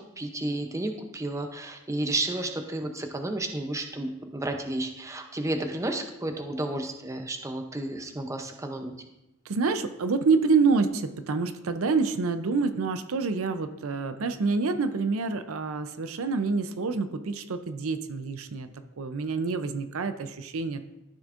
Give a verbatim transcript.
купить, и ты не купила, и решила, что ты вот сэкономишь, не будешь эту брать вещь. Тебе это приносит какое-то удовольствие, что ты смогла сэкономить? Ты знаешь, вот не приносит, потому что тогда я начинаю думать, ну а что же я вот, э, понимаешь, у меня нет, например, а, совершенно мне несложно купить что-то детям лишнее такое. У меня не возникает ощущения